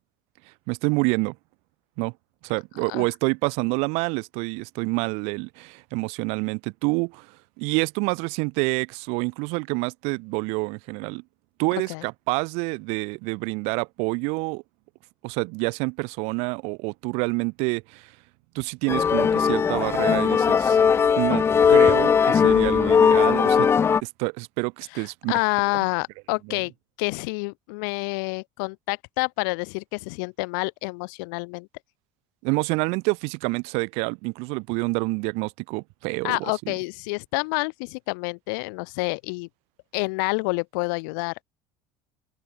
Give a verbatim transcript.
Me estoy muriendo, ¿no? O sea, o, o Ah, estoy pasándola mal, estoy, estoy mal el- emocionalmente. Tú, y es tu más reciente ex, o incluso el que más te dolió en general, ¿tú eres ok. capaz de, de- de brindar apoyo? O sea, ya sea en persona, o, o tú realmente, tú sí tienes como que cierta barrera y dices, no creo que sería lo ideal, o sea, esto- espero que estés mejor, Ah, pero ok, no. que si me contacta para decir que se siente mal emocionalmente. Emocionalmente o físicamente, o sea, de que al- incluso le pudieron dar un diagnóstico feo Ah, o ok, así. si está mal físicamente, no sé, y en algo le puedo ayudar,